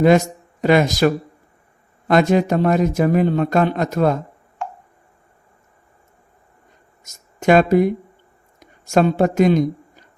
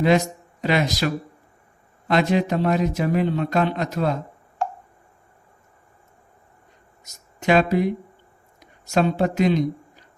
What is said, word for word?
વ્યસ્ત રહેશો. આજે તમારી જમીન, મકાન અથવા સ્થાપી સંપત્તિની